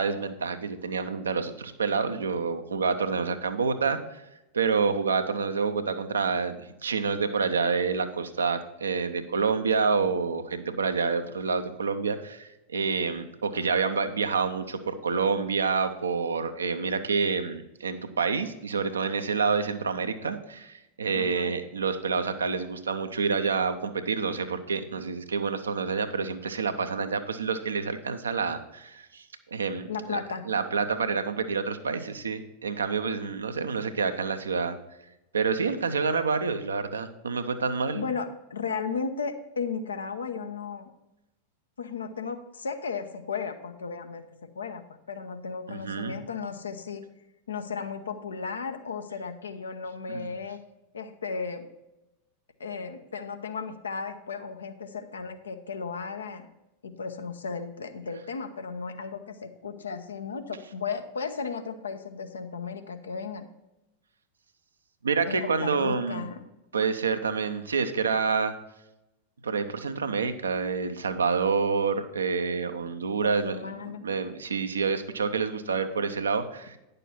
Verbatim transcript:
desventaja que yo tenía frente a los otros pelados. Yo jugaba torneos acá en Bogotá, pero jugaba torneos de Bogotá contra chinos de por allá de la costa eh, de Colombia o gente por allá de otros lados de Colombia, em, o que ya habían va- viajado mucho por Colombia, por, eh, mira que em, en tu país y sobre todo en ese lado de Centroamérica, Ujú. eh, los pelados acá les gusta mucho ir allá a competir, no sé por qué, no sé si es que hay buenos torneos allá, pero siempre se la pasan allá, pues los que les alcanza la, em, La la, plata. la plata para ir a competir a otros países, sí. En cambio, pues no sé, uno se queda acá en la ciudad. Pero sí, alcancé a ganar varios, la verdad, no me fue tan mal. Bueno, realmente en Nicaragua yo no, pues no tengo, sé que se juega, porque obviamente se juega, pues, pero no tengo Ujú. conocimiento, no sé si no será muy popular o será que yo no me, este, eh, te- no tengo amistades, pues, o gente cercana que, que lo haga y por eso no sé del, te- del tema, pero no es algo que se escuche así mucho. Puede, puede ser en otros países de Centroamérica que vengan, Mira de que Costa cuando mm, Rica. puede ser también, sí, es que era por ahí por Centroamérica, El Salvador, eh, Honduras, me- Guatemala. me- sí, sí había escuchado que les gustaba ir por ese lado.